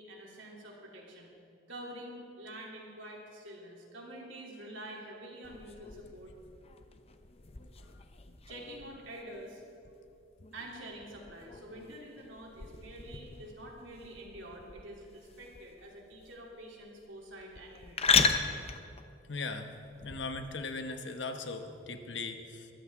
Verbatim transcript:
and a sense of protection, covering land in quiet stillness. Communities rely heavily on mutual support, checking on elders and sharing supplies. So winter in the north is merely is not merely endured; it is respected as a teacher of patience, foresight, and unity. Yeah, environmental awareness is also deeply